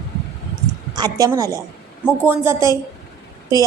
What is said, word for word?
आत्या म्हणाल्या, मग कोण जातंय?